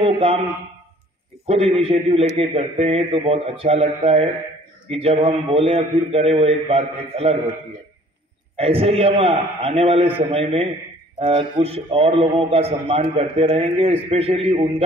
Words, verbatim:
वो काम खुद इनिशिएटिव लेके करते हैं तो बहुत अच्छा लगता है कि जब हम बोले और फिर करें वो एक बात एक अलग होती है। ऐसे ही हम आने वाले समय में आ, कुछ और लोगों का सम्मान करते रहेंगे, स्पेशली उनका